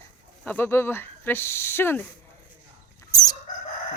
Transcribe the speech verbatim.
అబ్బబ్బబ్బా ఫ్రెష్గా ఉంది.